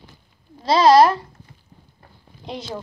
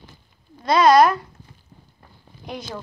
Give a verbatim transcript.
Ve Ejo